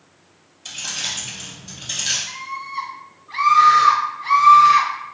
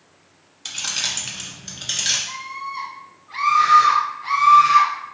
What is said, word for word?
(no speech)